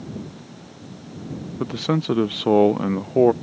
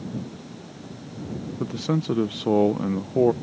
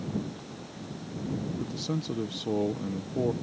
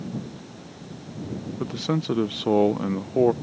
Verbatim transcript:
But the sensitive soul and the horror